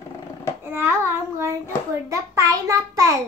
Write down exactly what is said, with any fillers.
Now I'm going to put the pineapple.